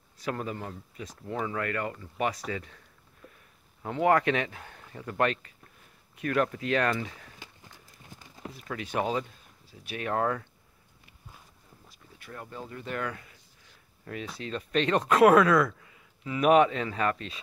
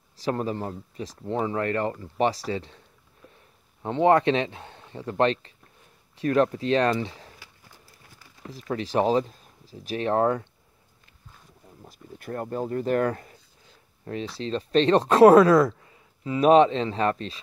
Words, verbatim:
Some of them are just worn right out and busted. I'm walking it. Got the bike queued up at the end. This is pretty solid. It's a J R. That must be the Trail Builder there. There you see the fatal corner. Not in happy shape.